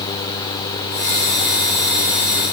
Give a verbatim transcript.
(no speech)